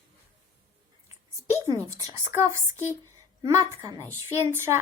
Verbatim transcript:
Zbigniew Trzaskowski, Matka Najświętsza